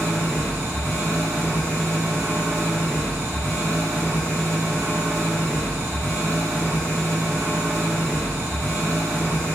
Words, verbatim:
(no speech)